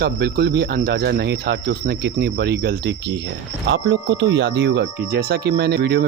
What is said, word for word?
का बिल्कुल भी अंदाज़ा नहीं था कि उसने कितनी बड़ी गलती की है। आप लोग को तो याद ही होगा कि जैसा कि मैंने वीडियो में